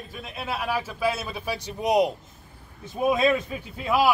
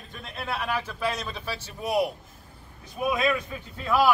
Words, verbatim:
Between the inner and outer bailey with defensive wall. This wall here is fifty feet high.